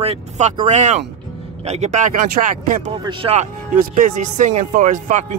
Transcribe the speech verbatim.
right the fuck around. Gotta get back on track. Pimp overshot. He was busy singing for his fucking